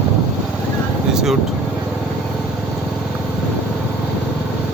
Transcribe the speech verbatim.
Peace out.